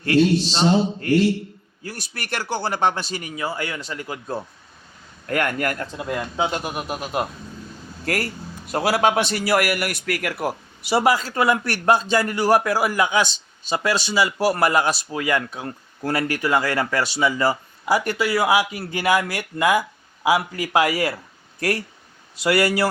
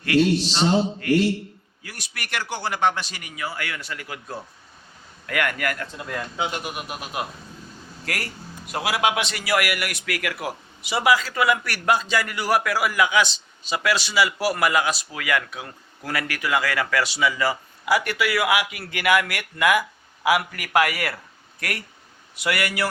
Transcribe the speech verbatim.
Heat, sound, heat. Yung speaker ko, kung napapansin ninyo, ayun, nasa likod ko. Ayan, yan. At saan ba yan? To, to, to, to, to, to. Okay? So, kung napapansin nyo, ayan lang yung speaker ko. So, bakit walang feedback dyan ni Luha? Pero ang lakas. Sa personal po, malakas po yan. Kung, kung nandito lang kayo ng personal, no? At ito yung aking ginamit na amplifier. Okay? So, yan yung